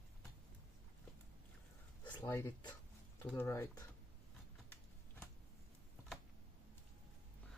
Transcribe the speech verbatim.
slide it to the right.